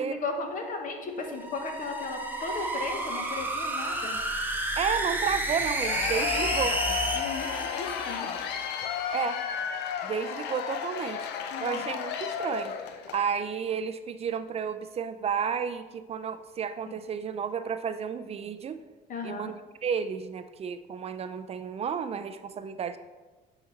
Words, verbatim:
Desligou completamente, tipo assim, ficou com aquela tela toda preta, não aparecia nada. É, não travou não, ele desligou. É, desligou totalmente. Eu achei muito estranho. Aí eles pediram pra eu observar e que quando se acontecer de novo é pra fazer um vídeo e mandar pra eles, né? Porque como ainda não tem um ano, é responsabilidade